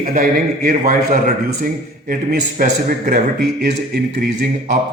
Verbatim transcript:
Aligning air wires are reducing. It means specific gravity is increasing up